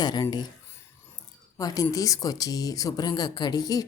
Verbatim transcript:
వాటిని తీసుకొచ్చి శుభ్రంగా కడిగి